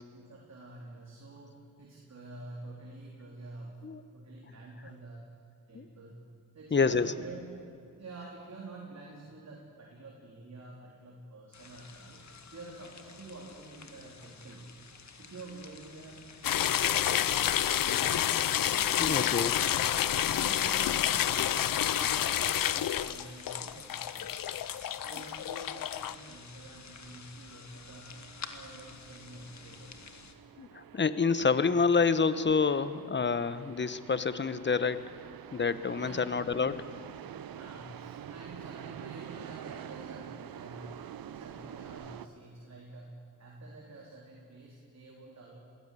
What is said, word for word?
Saturday. So it's to- uh, totally to- yeah, totally planned for the temple. It's Yes, yes. good, but yeah, if you are not belongs to that particular area, particular person or something, you are supposed to allowed in the temple. If you go in the temple, Okay. they also allowed. So if you are not in temple means you enter the uh, it's very okay. Uh, In Sabrimala is also uh, this perception is there, right? That women are not allowed. Ah, and Sabrimala is also there are certain uh, certain uh, scenes like uh, after that uh, certain place they won't allow